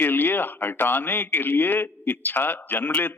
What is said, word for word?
के लिए, हटाने के लिए इच्छा जन्म लेती